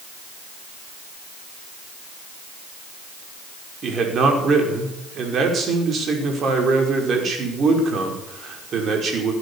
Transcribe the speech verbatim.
He had not written, and that seemed to signify rather that she would come than that she would